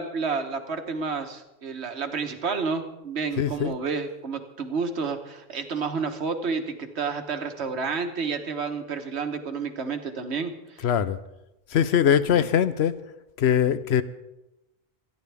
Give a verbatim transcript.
la, la parte más, eh, la, la principal, ¿no? Ven sí, cómo sí. ves, como tu gusto, eh, tomas una foto y etiquetas a tal restaurante y ya te van perfilando económicamente también. Claro. Sí, sí, de hecho hay gente que, que